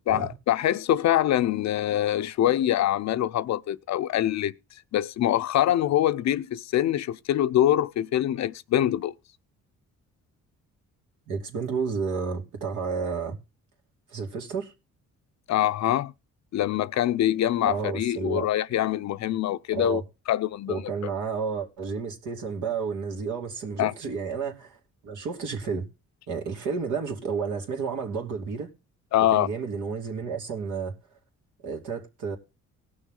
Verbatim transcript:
ب- بحسه فعلا آه، شوية أعماله هبطت أو قلت، بس مؤخرا وهو كبير في السن شفت له دور في فيلم اكسبندبلز. اكسبندبلز بتاع آه، سيلفستر. أها، لما كان بيجمع اه بس فريق ال... ورايح يعمل مهمة وكده اه وخده من ضمن وكان الفريق. معاه اه جيمي ستيثم بقى والناس دي، اه بس ما آه. شفتش يعني، انا ما شفتش الفيلم. يعني الفيلم ده ما شفت، هو انا سمعت انه عمل ضجة كبيرة وكان آه. جامد، لان هو نزل منه اصلا ثلاث